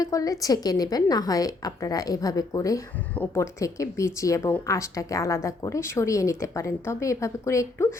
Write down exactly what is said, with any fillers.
করলে ছেঁকে নেবেন, না হয় আপনারা এভাবে করে উপর থেকে বিচি এবং আঁশটাকে আলাদা করে সরিয়ে নিতে পারেন। তবে এভাবে করে একটু